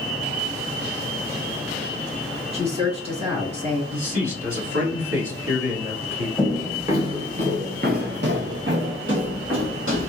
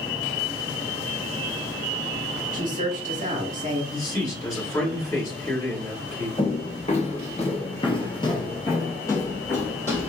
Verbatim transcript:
She searched us out, saying, "Deceased as a friendly face peered in at the keyhole.